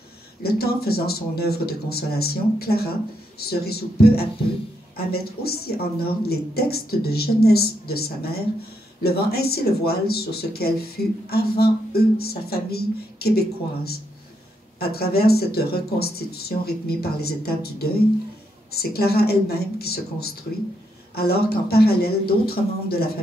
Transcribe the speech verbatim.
Le temps faisant son œuvre de consolation, Clara se résout peu à peu à mettre aussi en ordre les textes de jeunesse de sa mère, levant ainsi le voile sur ce qu'elle fut avant eux, sa famille québécoise. À travers cette reconstitution rythmée par les étapes du deuil, c'est Clara elle-même qui se construit, alors qu'en parallèle, d'autres membres de la famille